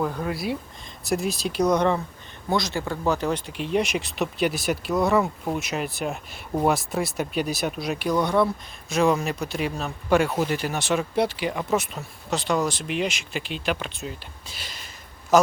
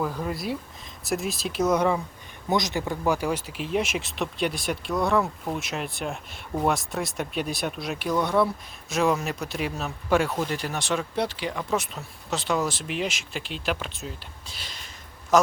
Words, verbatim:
грузів, це двісті кілограм. Можете придбати ось такий ящик, сто п'ятдесят кілограм, виходить у вас триста п'ятдесят уже кілограм, вже вам не потрібно переходити на сорок п'ятки, а просто поставили собі ящик такий та працюєте.